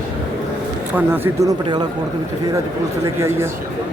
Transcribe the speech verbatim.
ਭਾਨਾ ਸਿੱਧੂ ਨੂੰ ਪਟਿਆਲਾ ਕੋਰਟ ਦੇ ਵਿੱਚ ਫਿਰ ਅੱਜ ਪੁਲਿਸ ਲੈ ਕੇ ਆਈ ਹੈ।